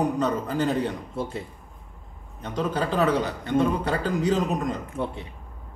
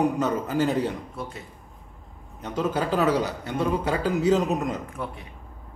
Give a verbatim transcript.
అనుకుంటున్నారు అని నేను అడిగాను. ఓకే, ఎంతవరకు కరెక్ట్ అని అడగల, ఎంతవరకు కరెక్ట్ అని మీరు అనుకుంటున్నారు. ఓకే,